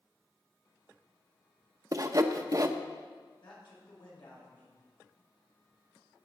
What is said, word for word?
That took the wind out of me.